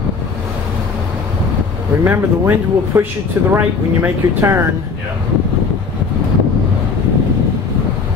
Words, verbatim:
Remember, the wind will push you to the right when you make your turn. Yeah.